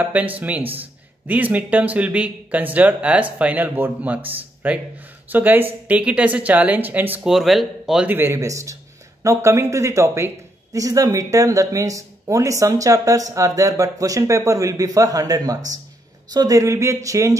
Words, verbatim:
happens means these midterms will be considered as final board marks, right? So guys, take it as a challenge and score well. All the very best. Now coming to the topic, this is the midterm. That means only some chapters are there, but question paper will be for one hundred marks. So there will be a change